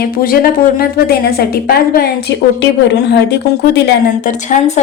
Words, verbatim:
पूजेला पूर्णत्व देण्यासाठी पाच बायांची ओटी भरून हळदी कुंकू दिल्यानंतर छान